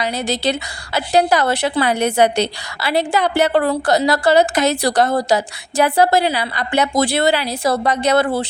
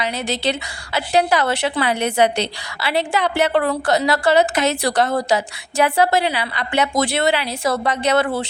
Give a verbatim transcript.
टाळणे देखील अत्यंत आवश्यक मानले जाते. अनेकदा आपल्याकडून क नकळत काही चुका होतात, ज्याचा परिणाम आपल्या पूजेवर आणि सौभाग्यावर होऊ शकतो.